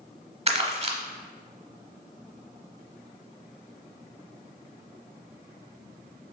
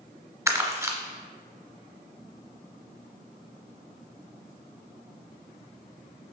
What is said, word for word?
(no speech)